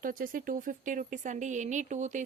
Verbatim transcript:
వచ్చేసి two fifty rupees అండి. Any two